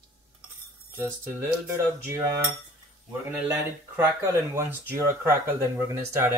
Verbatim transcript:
Just a little bit of jeera. We're gonna let it crackle, and once jeera crackle, then we're gonna start